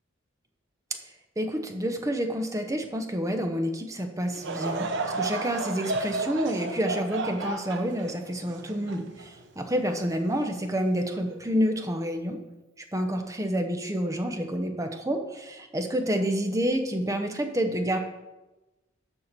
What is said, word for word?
Bah, écoute, de ce que j'ai constaté, je pense que ouais, dans mon équipe, ça passe bien. Parce que chacun a ses expressions et puis à chaque fois que quelqu'un en sort une, ça fait sourire tout le monde. Après, personnellement, j'essaie quand même d'être plus neutre en réunion. Je suis pas encore très habituée aux gens, je les connais pas trop. Est-ce que tu as des idées qui me permettraient peut-être de garder